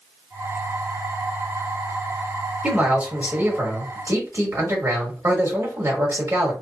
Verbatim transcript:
A few miles from the city of Rome, deep, deep underground, are those wonderful networks of galleries.